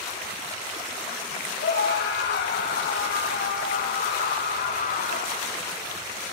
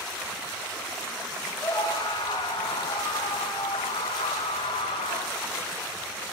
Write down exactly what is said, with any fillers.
(no speech)